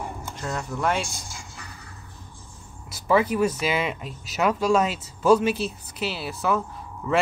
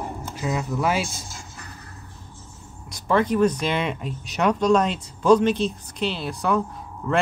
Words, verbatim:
Turn off the lights. Sparky was there. I shut off the lights. Both Mickeys came. I saw